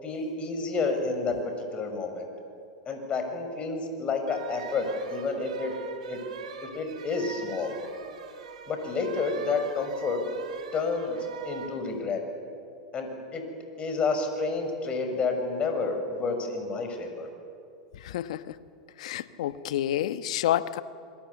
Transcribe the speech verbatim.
feel easier in that particular moment, and tracking feels like an effort even if it, it if it is small, but later that comfort turns into regret, and it is a strange trait that never works in my favor. Okay, shortcut